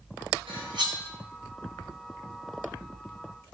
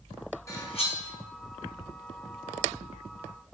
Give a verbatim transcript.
(no speech)